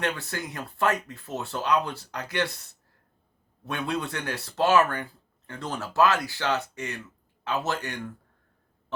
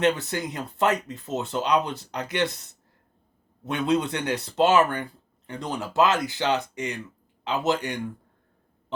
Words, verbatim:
never seen him fight before. So I was, I guess, when we was in there sparring and doing the body shots, and I wasn't